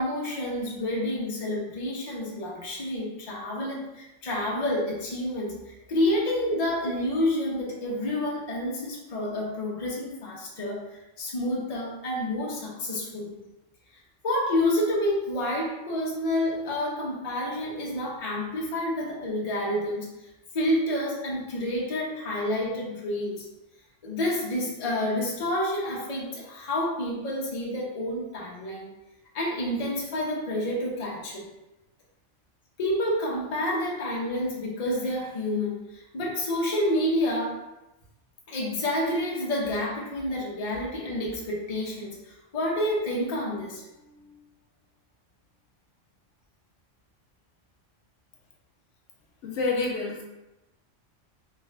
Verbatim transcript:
promotions, weddings, celebrations, luxury, travel, travel achievements, creating the illusion that everyone else is pro- uh, progressing faster, smoother, and more successfully. What used to be quite personal uh, comparison is now amplified by the algorithms, filters, and curated highlighted reels. This dis- uh, distortion affects how people see their own timeline and intensify the pressure to catch up. People compare their timelines because they are human, but social media exaggerates the gap between the reality and expectations. What do you think on this? Very well